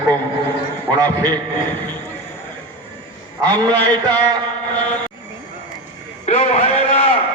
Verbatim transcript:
মুনাফিক। আমরা এটা